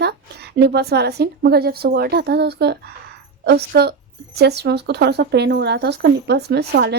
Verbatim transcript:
था निपल्स वाला सीन, मगर जब से वो उठा था तो उसको उसको चेस्ट में उसको थोड़ा सा पेन हो रहा था, उसका निपल्स में स्वालन